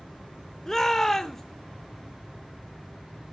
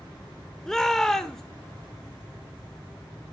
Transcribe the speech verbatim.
Lose!